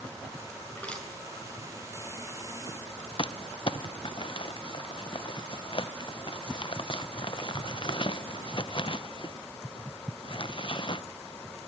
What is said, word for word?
(no speech)